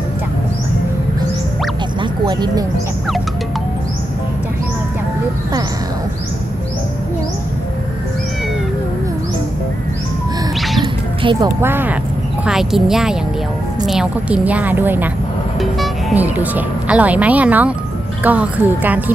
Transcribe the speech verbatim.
จับแอบน่ากลัวนิดนึงแอบจะให้เราจับหรือเปล่าเมียวใครบอกว่าควายกินหญ้าอย่างเดียวแมวก็กินหญ้าด้วยนะนี่ดูเฉยอร่อยไหมอะน้องก็คือการที่